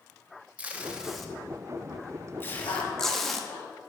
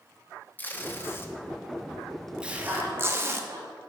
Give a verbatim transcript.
(no speech)